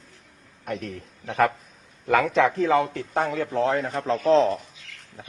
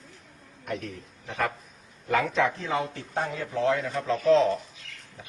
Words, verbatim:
ไอ ดี นะครับหลังจากที่เราติดตั้งเรียบร้อยนะครับเราก็